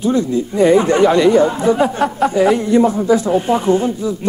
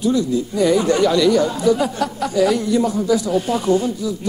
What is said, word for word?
Natuurlijk niet. Nee, ja, nee, ja, dat, nee, je mag me best erop pakken, hoor. Want dat,